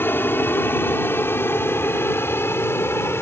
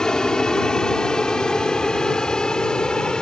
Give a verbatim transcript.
(no speech)